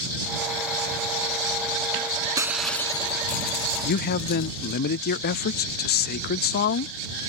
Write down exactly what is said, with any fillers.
You have then limited your efforts to sacred song?